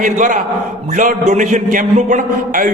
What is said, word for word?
ગોરા blood donation કેમ્પનું પણ આયોજન